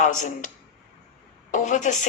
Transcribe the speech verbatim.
thousand. Over the